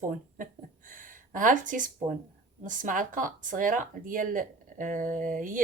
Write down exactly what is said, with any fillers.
سبون هاف تي سبون، نص معلقه صغيره ديال آه هي